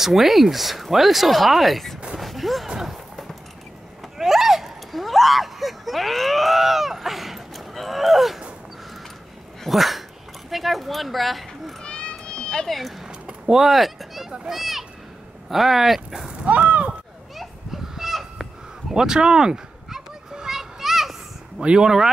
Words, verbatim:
Swings. Why are they so high? What? I think I won, bruh. I think. What? Alright. Oh! What's wrong? I want to ride this. Well, you want to ride?